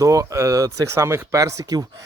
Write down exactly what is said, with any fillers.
до е, цих самих персиків